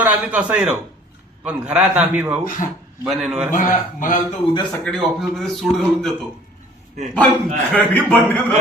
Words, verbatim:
आम्ही कसंही राहू, पण घरात आम्ही भाऊ बनेनवर. मला तर उद्या सकाळी ऑफिसमध्ये सूट घालून जातो, पण घरी बनेन